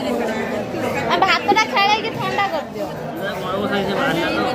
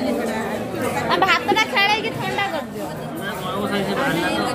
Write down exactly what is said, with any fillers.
भात टा खेल थंडा कर दियो।